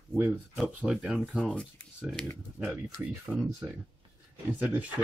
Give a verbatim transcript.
with upside down cards, so that'd be pretty fun. So instead of